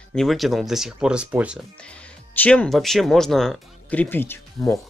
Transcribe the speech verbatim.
не выкинул, до сих пор использую. Чем вообще можно крепить мох?